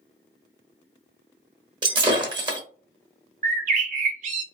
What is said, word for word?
(no speech)